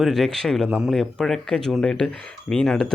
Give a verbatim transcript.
ഒരു രക്ഷയില്ല. നമ്മൾ എപ്പോഴൊക്കെ ചൂണ്ടയിട്ട് മീൻ അടുത്ത്